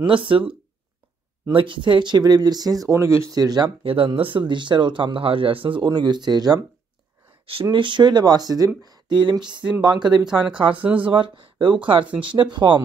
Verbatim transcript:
nasıl nakite çevirebilirsiniz onu göstereceğim. Ya da nasıl dijital ortamda harcarsınız onu göstereceğim. Şimdi şöyle bahsedeyim. Diyelim ki sizin bankada bir tane kartınız var ve bu kartın içinde puan